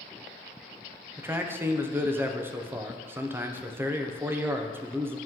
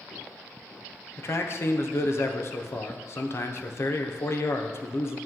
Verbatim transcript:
The track seemed as good as ever so far. Sometimes for thirty or forty yards, we'd lose